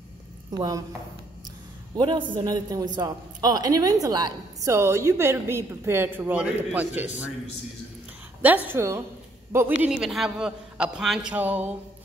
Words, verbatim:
Well, what else is another thing we saw? Oh, and it rains a lot, so you better be prepared to roll well, with the punches. Rainy season. That's true, but we didn't even have a, a poncho.